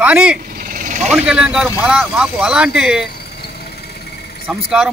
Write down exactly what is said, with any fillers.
కానీ పవన్ కళ్యాణ్ గారు మన మాకు అలాంటి సంస్కారం